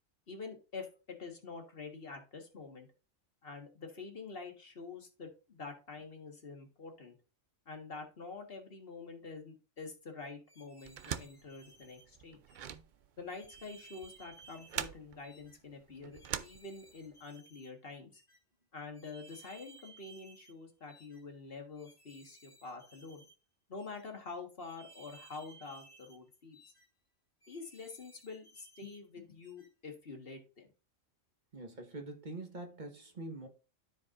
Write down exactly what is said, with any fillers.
even if it is not ready at this moment. And the fading light shows that that timing is important, and that not every moment is, is the right moment to enter the next stage. The night sky shows that comfort and guidance can appear even in unclear times. And uh, the silent companion shows that you will never face your path alone, no matter how far or how dark the road feels. These lessons will stay with you if you let them. Yes, actually, the things that touches me mo-